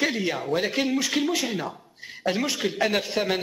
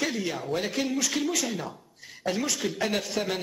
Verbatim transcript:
قال لي ولكن المشكل مش هنا، المشكل أنا في الثمن